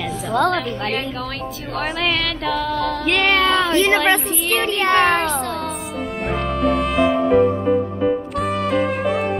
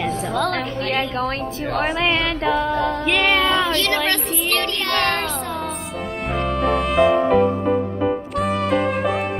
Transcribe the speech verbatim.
Hello everybody. We are going to Orlando. Yeah, Universal Studios.